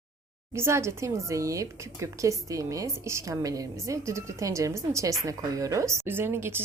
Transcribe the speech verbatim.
Güzelce temizleyip küp küp kestiğimiz işkembelerimizi düdüklü tenceremizin içerisine koyuyoruz. Üzerine geçici